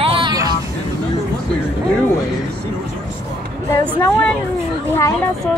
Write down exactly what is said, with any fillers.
There's no one behind us. So